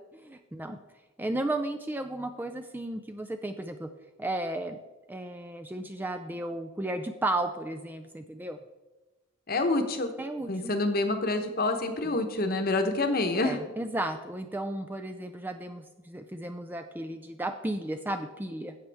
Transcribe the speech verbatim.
Não. É normalmente alguma coisa assim que você tem, por exemplo, eh eh, a gente já deu colher de pau, por exemplo, você entendeu? É útil. É útil. Pensando bem, uma colher de pau é sempre útil, né, melhor do que a meia. É, exato. Ou então, por exemplo, já demos fize fizemos aquele de dar pilha, sabe, pilha.